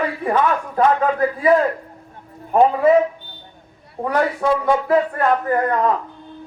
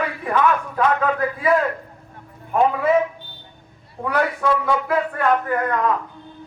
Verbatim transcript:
इतिहास उठाकर देखिए, हम लोग उन्नीस सौ नब्बे से आते हैं यहाँ।